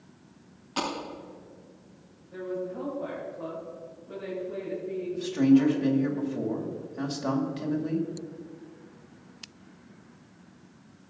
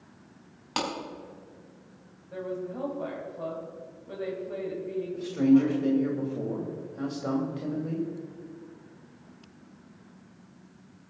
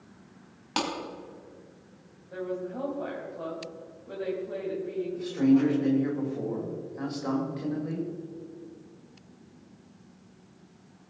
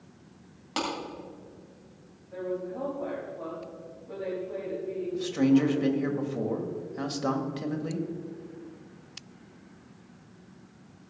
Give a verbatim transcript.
There was the Hellfire Club, where they played at the... Stranger's been here before? Asked Doc timidly.